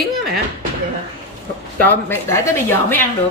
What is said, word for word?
á mẹ. Trời, mẹ để tới bây giờ mới ăn được.